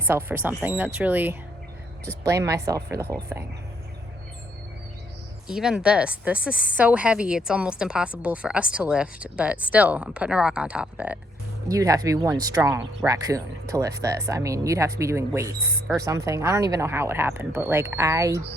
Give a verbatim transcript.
myself for something. That's really just blame myself for the whole thing. Even this, this is so heavy, it's almost impossible for us to lift, but still, I'm putting a rock on top of it. You'd have to be one strong raccoon to lift this. I mean, you'd have to be doing weights or something. I don't even know how it happened, but like I